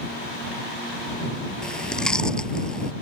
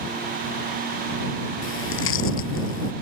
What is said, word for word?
(no speech)